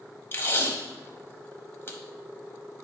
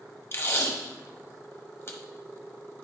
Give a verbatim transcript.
(no speech)